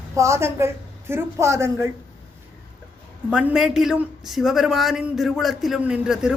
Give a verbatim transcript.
பாதங்கள், திருப்பாதங்கள், மண்மேட்டிலும் சிவபெருமானின் திருவுளத்திலும் நின்ற திரு